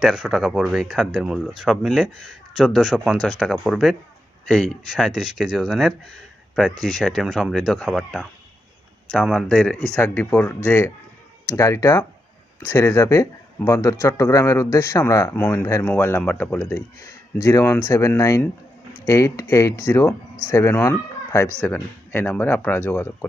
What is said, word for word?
তেরোশো টাকা পড়বে এই খাদ্যের মূল্য। সব মিলে চোদ্দোশো পঞ্চাশ টাকা পড়বে এই সাঁত্রিশ কেজি ওজনের প্রায় ত্রিশ আইটেম সমৃদ্ধ খাবারটা। তা আমাদের ইসাক ডিপোর যে গাড়িটা ছেড়ে যাবে বন্দর চট্টগ্রামের উদ্দেশ্যে, আমরা মমিন ভাইয়ের মোবাইল নাম্বারটা বলে দিই, zero one seven nine eight eight zero seven one five seven, এই নাম্বারে আপনারা যোগাযোগ করুন।